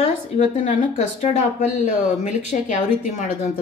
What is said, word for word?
ಇವತ್ತು ನಾನು custard apple milk shake ಯಾವ ರೀತಿ ಮಾಡೋದು ಅಂತ